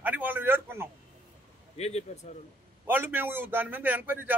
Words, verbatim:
అని వాళ్ళు వేడుకున్నాం. ఏం చెప్పారు సార్ వాళ్ళు? మేము దాని మీద ఎంక్వైరీ